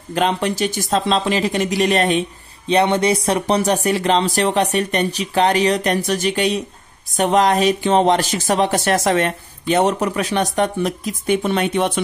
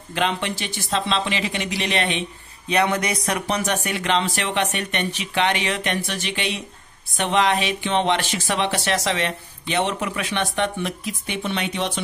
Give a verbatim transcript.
ग्रामपंचायतची स्थापना आपण या ठिकाणी दिलेली आहे। यामध्ये सरपंच असेल, ग्रामसेवक असेल, त्यांची कार्य, त्यांचं जे काही सभा आहेत किंवा वार्षिक सभा कशा असाव्या यावर पण प्रश्न असतात। नक्कीच ते पण माहिती वाचून